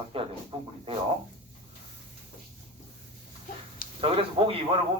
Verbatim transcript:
바뀌어야 되는 부분인데요. 자, 그래서 보기 이 번을 보면